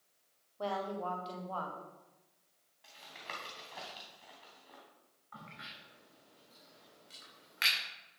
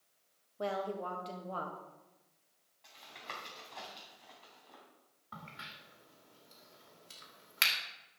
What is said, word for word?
Well, he walked and walked.